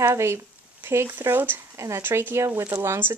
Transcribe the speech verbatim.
have a pig throat and a trachea with the lungs